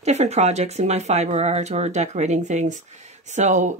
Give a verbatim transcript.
different projects in my fiber art or decorating things. So